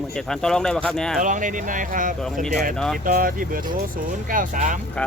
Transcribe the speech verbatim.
หมื่นเจ็ดพันต่อรองได้ป่ะครับเนี่ยต่อรองได้นิดหน่อยครับต่อรองนิดหน่อยเนาะติดต่อที่เบอร์โทรศูนย์เก้าสาม